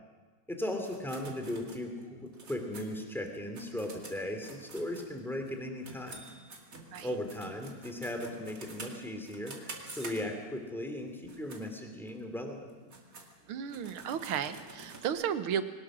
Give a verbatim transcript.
It's also common to do a few quick news check-ins throughout the day, since stories can break at any time. Right. Over time, these habits make it much easier to react quickly and keep your messaging relevant. Mm, okay. Those are real